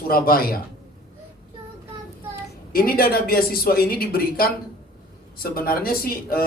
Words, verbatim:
Surabaya. Ini dana beasiswa ini diberikan sebenarnya sih